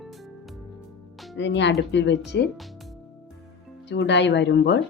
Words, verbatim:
ഇതിനി അടുപ്പിൽ വെച്ച് ചൂടായി വരുമ്പോൾ